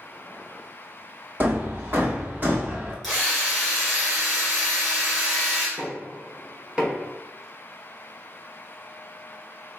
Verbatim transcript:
(no speech)